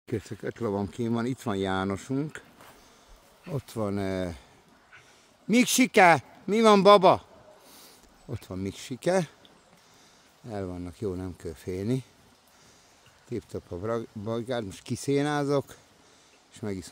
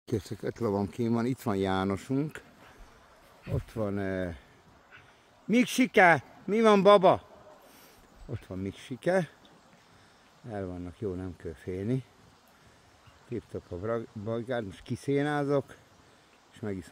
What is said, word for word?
Kértek, öt lovam kín van, itt van Jánosunk. Ott van uh, Miksike, mi van baba? Ott van Miksike. El vannak, jó, nem kell félni. Tip-top a bagár, most kiszénázok, és megiszom.